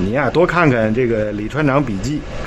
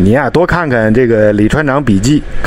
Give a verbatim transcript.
你呀、啊、多看看这个李船长笔记，